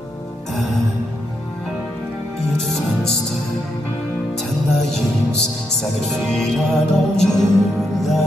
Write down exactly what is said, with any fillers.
Är i ett fönster tända ljus, säkert firar de jul.